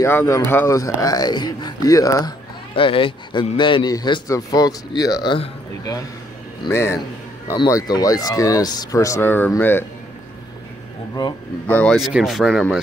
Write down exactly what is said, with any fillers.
Y'all them hoes, hey, yeah, hey, and then he hits them folks, yeah. Are you done? Man, I'm like the light skinned person I ever met. Well, bro, my light skinned friend at my